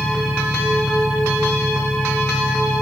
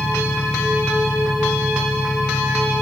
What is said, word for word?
(no speech)